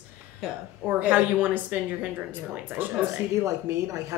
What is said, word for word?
Yeah. Or how and, you want to spend your hindrance you know, points, I should say. O C D like me, I have